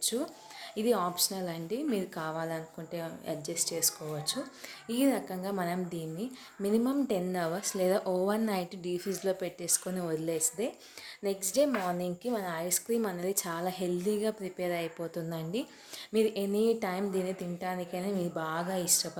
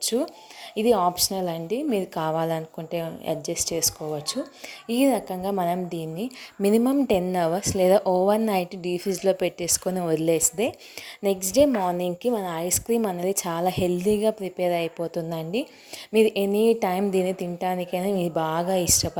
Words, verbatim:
ఇది ఆప్షనల్ అండి, మీరు కావాలనుకుంటే అడ్జస్ట్ చేసుకోవచ్చు. ఈ రకంగా మనం దీన్ని మినిమం టెన్ అవర్స్ లేదా ఓవర్ నైట్ డీ ఫ్రిడ్జ్లో పెట్టేసుకొని వదిలేస్తే నెక్స్ట్ డే మార్నింగ్కి మన ఐస్ క్రీమ్ అనేది చాలా హెల్తీగా ప్రిపేర్ అయిపోతుందండి. మీరు ఎనీ టైం దీన్ని తినడానికైనా మీరు బాగా ఇష్టపడ